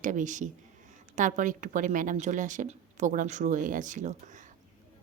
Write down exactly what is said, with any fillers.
বেশি। তারপর একটু পরে ম্যাডাম চলে আসে, প্রোগ্রাম শুরু হয়ে গেছিলো।